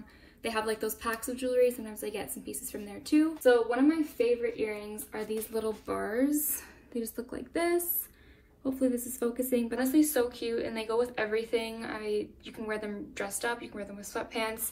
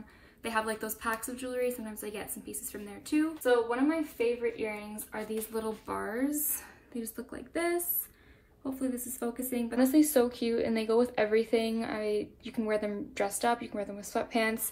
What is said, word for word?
They have like those packs of jewelry. Sometimes I get some pieces from there too. So one of my favorite earrings are these little bars. They just look like this. Hopefully this is focusing, but honestly so cute, and they go with everything. I you can wear them dressed up, you can wear them with sweatpants.